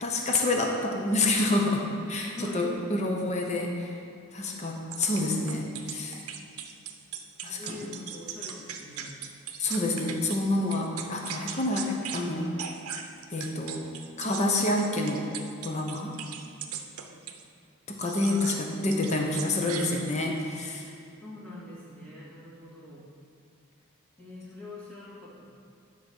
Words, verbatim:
確かそれだったと思うんですけどちょっとうろ覚えで、確かそうですね、確かそうですね、そんなのがあとあれかな、あのえっ、ー、とカーダシアン家のドラマとかで確か出てたような気がするんですよね。